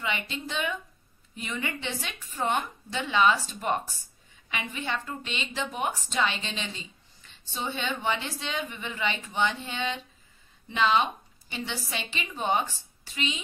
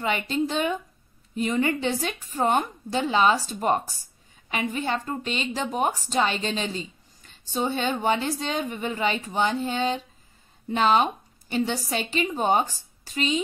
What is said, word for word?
writing the unit digit from the last box, and we have to take the box diagonally. So here one is there, we will write one here. Now in the second box, three